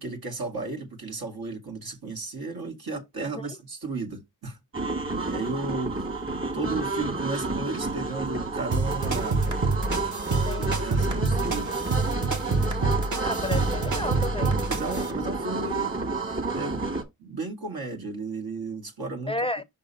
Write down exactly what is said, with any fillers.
que ele quer salvar ele, porque ele salvou ele quando eles se conheceram, e que a Terra vai ser destruída. E aí o, todo o filme começa com eles pegando carona na nave. Ah, parece legal também. Mas é um filme bem comédia, ele, ele explora muito. É.